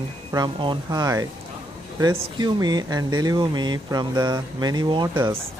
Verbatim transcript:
from on high. Rescue me and deliver me from the many waters.